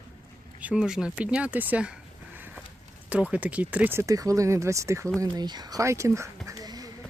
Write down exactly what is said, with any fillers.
що можна піднятися. Трохи такий тридцятихвилинний, двадцятихвилинний хайкінг.